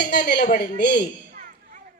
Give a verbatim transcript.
నిలబడింది.